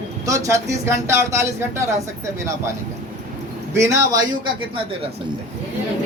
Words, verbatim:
तो छत्तीस घंटा अड़तालीस घंटा रह सकते हैं बिना पानी का। बिना वायु का कितना देर रह सकते हैं?